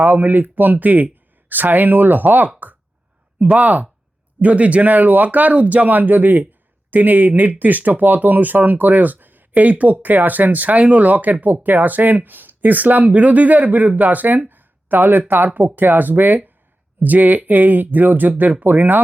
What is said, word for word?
আওয়ামী লীগপন্থী শাহিনুল হক বা যদি জেনারেল ওয়াকারুজ্জামান যদি তিনি নির্দিষ্ট পথ অনুসরণ করে এই পক্ষে আসেন, শাহিনুল হকের পক্ষে আসেন, ইসলাম বিরোধীদের বিরুদ্ধে আসেন, তাহলে তার পক্ষে আসবে যে এই গৃহযুদ্ধের পরিণাম